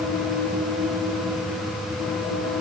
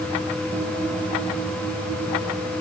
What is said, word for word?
(no speech)